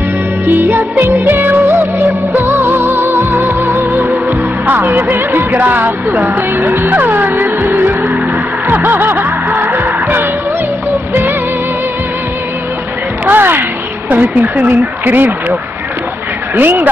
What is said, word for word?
Chi attende un ficcone. Ah, che grassa! Ai, estou me sentindo incrível. Linda!